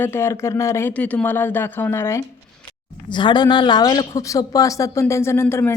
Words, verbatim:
तयार करणार आहे ते तुम्हाला आज दाखवणार आहे. झाडं ना लावायला खूप सोपं असतात पण त्यांचं नंतर